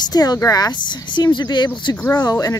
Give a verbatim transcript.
Tail grass seems to be able to grow, and